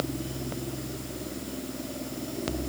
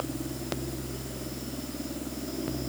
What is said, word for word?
(no speech)